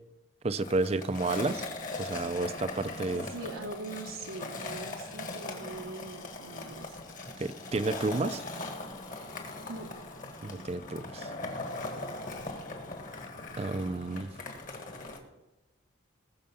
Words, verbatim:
pues se puede decir como alas, o sea, o esta parte. Sí, algunos sí. Okay. ¿Tiene plumas? No tiene plumas. Um,